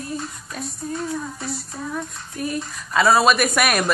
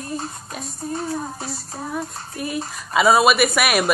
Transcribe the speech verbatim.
I don't know what they're saying, but